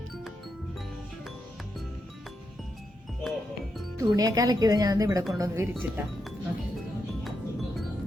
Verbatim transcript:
തുണിയെ കലക്കിയത് ഞാൻ ഇവിടെ കൊണ്ടുവന്ന് വിരിച്ചിട്ടാ.